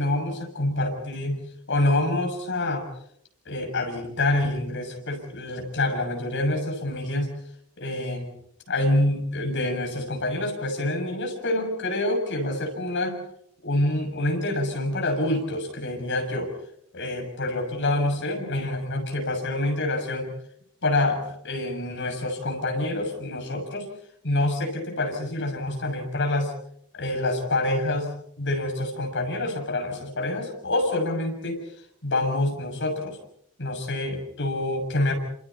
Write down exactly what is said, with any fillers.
no vamos a compartir o no vamos a eh, habilitar el ingreso. Pues la- claro, la mayoría de nuestras familias, eh, hay, de nuestros compañeros, pues tienen niños, pero creo que va a ser como una, un- una integración para adultos, creería yo. Eh, por el otro lado, no sé, me imagino que va a ser una integración para eh, nuestros compañeros, nosotros. No sé qué te parece si lo hacemos también para las eh, las parejas de nuestros compañeros o para nuestras parejas, o solamente vamos nosotros. No sé, tú qué me